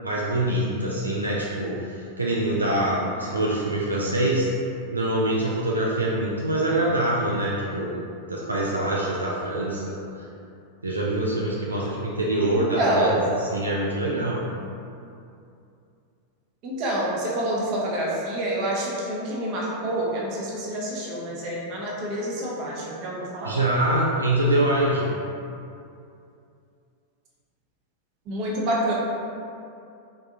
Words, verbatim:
mais bonito, assim, né, tipo, que nem o da você falou de filme francês, normalmente a fotografia é muito mais agradável, né, tipo, das paisagens da França. Eu já vi uns filmes que mostra, tipo, o interior da Então França, assim, é muito legal. então, você falou de fotografia, eu acho que um que me marcou, eu não sei se você já assistiu, mas é Na Natureza Selvagem, já ouviu falar? Já Into the Wild. Muito bacana.